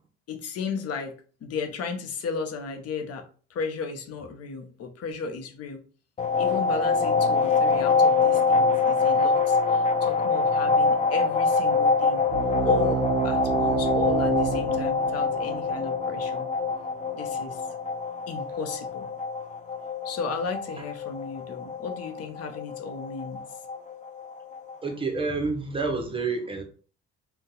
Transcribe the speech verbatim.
It seems like they're trying to sell us an idea that pressure is not real, but pressure is real. Even balancing two or three out of these things is a lot. Talk more of having every single thing all at once, all at the same time without any kind of pressure. This is impossible. So I'd like to hear from you though. What do you think having it all means? Okay, um, that was very